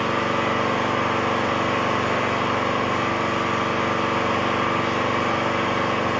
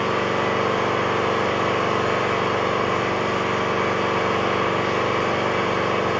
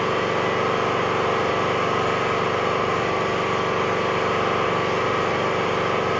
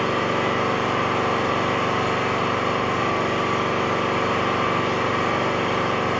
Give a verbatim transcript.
(no speech)